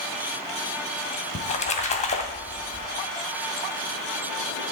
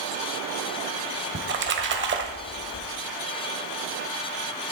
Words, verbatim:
(no speech)